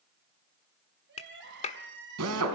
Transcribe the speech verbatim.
(no speech)